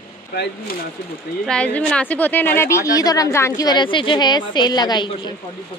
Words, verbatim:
Price भी मुनासिब होते हैं प्राइस भी मुनासिब होते हैं। इन्होंने अभी ईद और रमजान की वजह से जो है सेल लगाई हुई है।